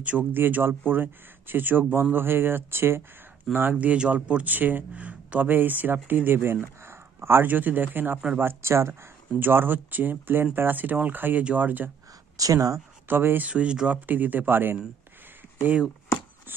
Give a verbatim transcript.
চোখ দিয়ে জল পড়ছে, চোখ বন্ধ হয়ে যাচ্ছে, নাক দিয়ে জল পড়ছে, তবে এই সিরাপটি দেবেন। আর যদি দেখেন আপনার বাচ্চার জ্বর হচ্ছে, প্লেন প্যারাসিটামল খাইয়ে জ্বর যাচ্ছে না, তবে এই সুইচ ড্রপটি দিতে পারেন। এই